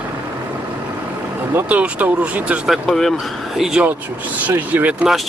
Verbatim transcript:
No to już tą różnicę, że tak powiem, idzie odczuć. Z sześć dziewiętnaście